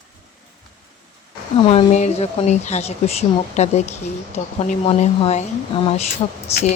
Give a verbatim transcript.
আমার মেয়ের যখন এই হাসি খুশি মুখটা দেখি তখনই মনে হয় আমার সবচেয়ে